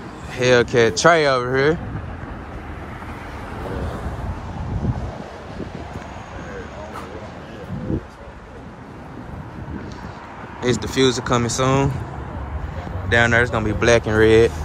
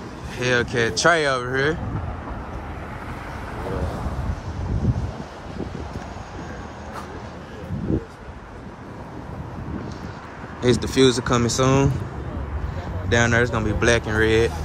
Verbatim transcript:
Hellcat Trey over here. His diffuser coming soon. Down there it's gonna be black and red.